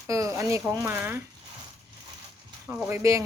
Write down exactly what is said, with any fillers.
เอออันนี้ของหมาเขาก็ไปแบ่ง